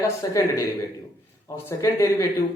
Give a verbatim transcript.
second derivative, और second derivative